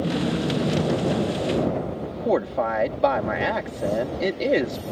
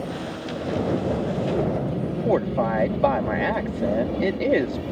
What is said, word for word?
Fortified by my accent, it is